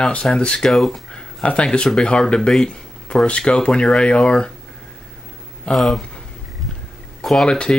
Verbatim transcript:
And the scope, I think this would be hard to beat for a scope on your A R. Uh, quality